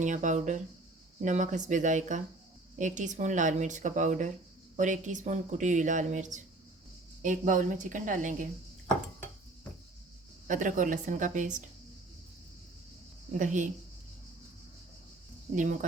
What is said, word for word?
धनिया पाउडर, नमक हस्बे जायका, एक टीस्पून लाल मिर्च का पाउडर और एक टीस्पून कुटी हुई लाल मिर्च। एक बाउल में चिकन डालेंगे, अदरक और लहसुन का पेस्ट, दही, नींबू का